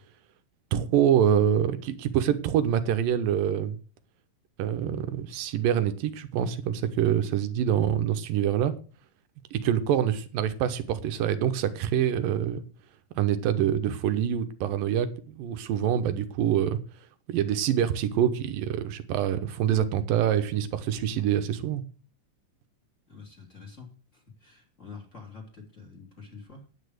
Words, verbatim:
trop, euh, qui, qui possèdent trop de matériel euh, euh, cybernétique, je pense, c'est comme ça que ça se dit dans, dans cet univers-là, et que le corps ne- n'arrive pas à supporter ça. Et donc ça crée euh, un état de, de folie ou de paranoïa où souvent, bah, du coup, euh, il y a des cyberpsychos qui, euh, je sais pas, font des attentats et finissent par se suicider assez souvent. Ah ouais, c'est intéressant. On en reparlera peut-être euh, une prochaine fois.